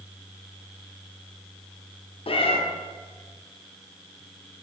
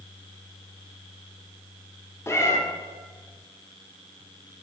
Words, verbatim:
(no speech)